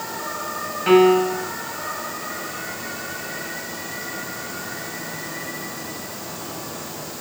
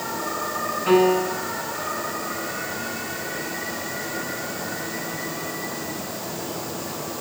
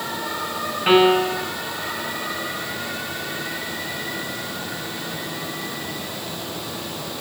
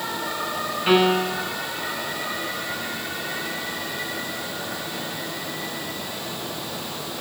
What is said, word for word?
(no speech)